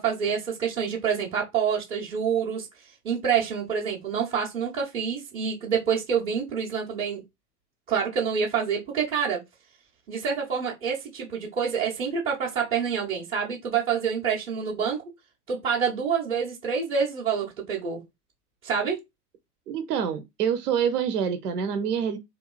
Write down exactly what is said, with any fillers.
fazer essas questões de, por exemplo, apostas, juros, empréstimo, por exemplo. Não faço, nunca fiz. E depois que eu vim pro Islã também, claro que eu não ia fazer, porque, cara, de certa forma, esse tipo de coisa é sempre pra passar a perna em alguém, sabe? Tu vai fazer um empréstimo no banco, tu paga duas vezes, três vezes o valor que tu pegou, sabe? Então, eu sou evangélica, né? Na minha